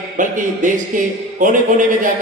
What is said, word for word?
बल्कि देश के कोने कोने में जाकर